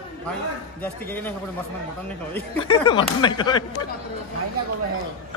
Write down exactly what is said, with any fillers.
भाई जस्ट के नहीं खाओ मस्त मटन नहीं खाओ मटन नहीं खाओ